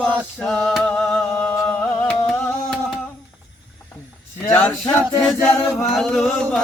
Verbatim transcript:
ভালোবাসা যার সাথে যার ভালোবাসা